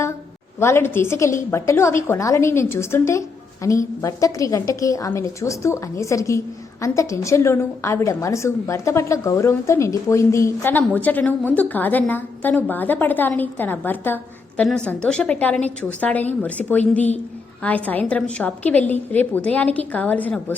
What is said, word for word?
వాళ్ళని తీసుకెళ్లి బట్టలు అవి కొనాలని నేను చూస్తుంటే అని భర్త క్రిగంటకే ఆమెను చూస్తూ అనేసరికి అంత టెన్షన్లోనూ ఆవిడ మనసు భర్త పట్ల గౌరవంతో నిండిపోయింది. తన ముచ్చటను ముందు కాదన్నా తను బాధపడతానని, తన భర్త తనను సంతోష పెట్టాలని చూస్తాడని మురిసిపోయింది. ఆ సాయంత్రం షాప్కి వెళ్లి రేపు ఉదయానికి కావలసిన